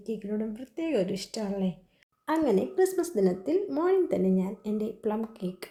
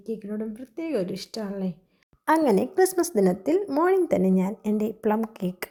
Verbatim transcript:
കേക്കിനോടും പ്രത്യേക ഒരു ഇഷ്ടമാണല്ലേ. അങ്ങനെ ക്രിസ്മസ് ദിനത്തിൽ മോർണിംഗ് തന്നെ ഞാൻ എൻ്റെ പ്ലം കേക്ക്